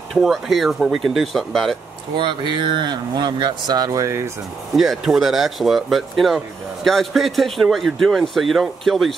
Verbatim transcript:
tore up here where we can do something about it. Tore up here, and one of them got sideways. And yeah, tore that axle up. But, you know, guys, pay attention to what you're doing so you don't kill these